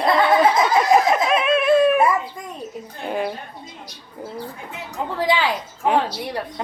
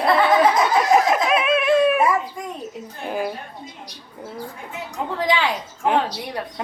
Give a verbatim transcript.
แป๊บซี่เขาพูดไม่ได้ข้อแบบนี้แบบ